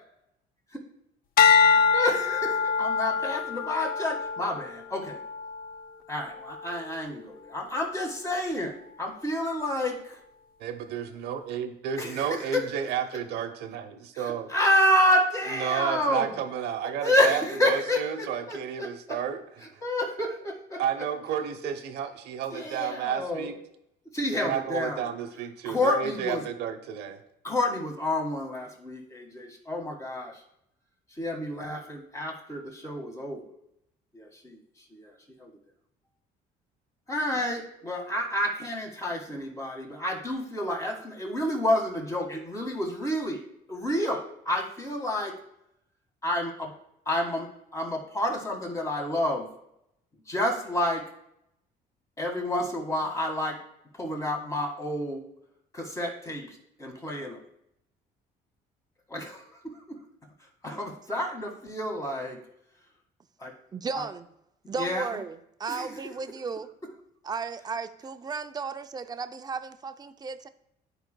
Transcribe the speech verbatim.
I'm not passing the vibe check. My bad. Okay. All right. Well, I, I ain't gonna go there. I'm, I'm just saying. I'm feeling like. Hey, but there's no A. There's no A J After Dark tonight. So. Oh damn! No, it's not coming out. I got a class to go soon, so I can't even start. I know Courtney said she held, she held it down last week. She held it down. down this week too. Courtney no A J was, After Dark today. Courtney was on one last week. A J. Oh my gosh. She had me laughing after the show was over. Yeah, she she yeah, she held it down. All right. Well, I, I can't entice anybody, but I do feel like it really wasn't a joke. It really was really real. I feel like I'm a I'm a, I'm a part of something that I love. Just like every once in a while, I like pulling out my old cassette tapes and playing them. Like. I'm starting to feel like, like John, don't yeah. worry. I'll be with you. Our our two granddaughters are gonna be having fucking kids